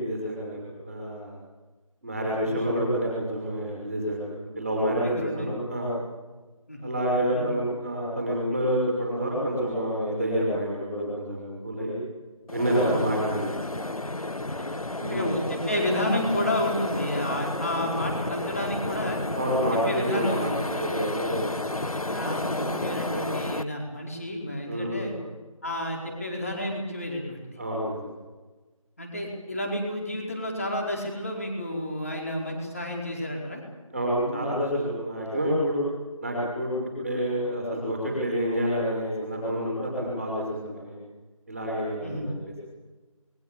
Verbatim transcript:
నిజంగానే. ఆహ్, మ్యారేజ్ విషయంలో గూడా బానే కొంచెం నిజంగానే. లవ్ మ్యారేజ్ చేసుకున్నాను. ఆ! అలాగే తను ఆహ్, తను ఇంట్లో చెప్పడం ద్వారా కొంచెం ఇదయ్యారు మా ఇంట్లో గూడా కొంచెం కూలయ్యి భిన్నగా మాట్లాడారు. అంటే చెప్పే విధానం కూడా ఉంటుంది. ఆహ్, ఆ మాట నచ్చడానికి కూడా చెప్పే విధానం ఆ! ముఖ్యమైనటువంటి విధానం. మనిషి మ ఎందుకంటే హ్మ్. ఆ చెప్పే విధానమే ముఖ్యమైనటువంటిది. అవును. అంటే ఇలా మీకు జీవితంలో చాలా దశల్లో మీకు ఆయన మంచి సహాయం చేశారంటారా? అవును. చాలా దశలు మాక్సిమం ఇప్పుడు నాకిప్పుడు ఇప్పుడే అసలు తోచట్లేదు ఏం జేయాలనే సందర్భంలో గూడా తను కాల్ చేసేస్తుంటాను. ఇలాగ ఇలా అని హుహు. జెప్పేసేసి.